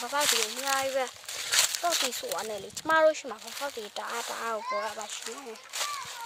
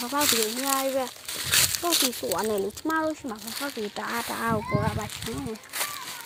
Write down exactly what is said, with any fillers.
ဖောက်ဒီအများကြီးပဲတော့ဒီဆိုအနေလေးကျမတို့ရှိမှာဖောက်ဒီတအားတအားကိုပေါ်ရပါရှင်